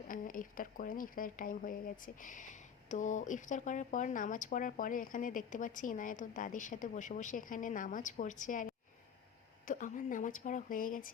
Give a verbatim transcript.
ইফতার করে নিই, ইফতারের টাইম হয়ে গেছে। তো ইফতার করার পর নামাজ পড়ার পরে এখানে দেখতে পাচ্ছি ইনায়েত ওর দাদির সাথে বসে বসে এখানে নামাজ পড়ছে। আর তো আমার নামাজ পড়া হয়ে গেছে,